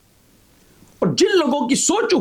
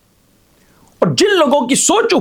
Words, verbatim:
और जिन लोगों की सोच